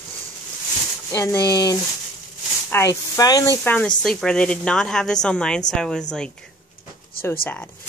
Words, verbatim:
And then I finally found the sleeper. They did not have this online, so I was like so sad.